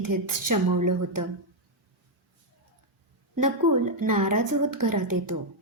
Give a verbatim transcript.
इथेच शमवलं होतं. नकुल नाराज होत घरात येतो.